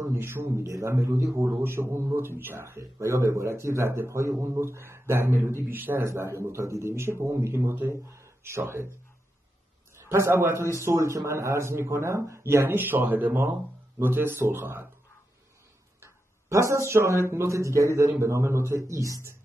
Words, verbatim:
نشون میده و ملودی هولوش اون نوت میچرخه و یا به عبارتی رد پای اون نوت در ملودی بیشتر از بقیه نوت‌ها دیده میشه، به اون میگیم نوت شاهد. پس ابعادهای سول که من عرض میکنم یعنی شاهد ما نوت سول خواهد. پس از شاهد نوت دیگری داریم به نام نوت ایست.